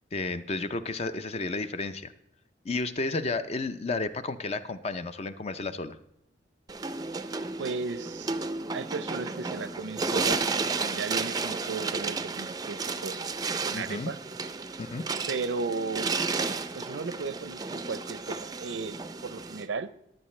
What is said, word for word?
Eh, entonces yo creo que esa, esa sería la diferencia. Y ustedes allá, el, la arepa con qué la acompañan, no suelen comérsela sola. Pues hay personas que se la comen sola, porque ya viene con todos los ingredientes típicos de una Ujú, arepa, ujú. pero pues uno le puede poner como cualquier cosa. Eh, por lo general,